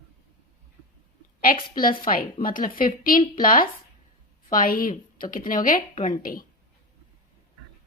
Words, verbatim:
x plus five मतलब fifteen plus five तो कितने हो गए ट्वेंटी।